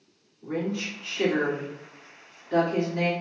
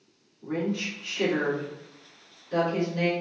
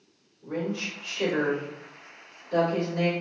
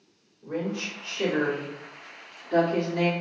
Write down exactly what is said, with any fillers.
Rinch Shitter dug his neck